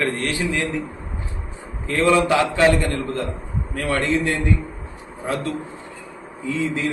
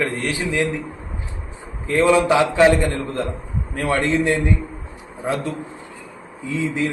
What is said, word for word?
ఇక్కడ చేసింది ఏంది? కేవలం తాత్కాలిక నిలుపుదల. మేము అడిగింది ఏంది? రద్దు. ఈ దీని